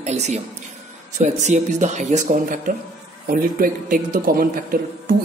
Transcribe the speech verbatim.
L C M. So H C F is the highest common factor. Only to take the common factor two